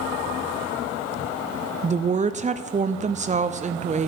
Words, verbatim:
The words had formed themselves into a